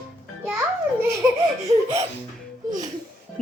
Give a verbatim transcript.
Ya ne?